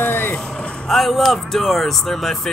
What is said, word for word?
I love doors. They're my favorite.